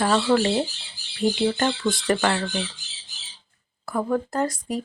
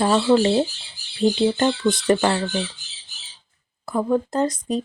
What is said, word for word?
তাহলে ভিডিওটা বুঝতে পারবে। খবরদার স্কিপ